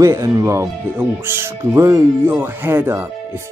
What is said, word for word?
written wrong. It'll screw your head up if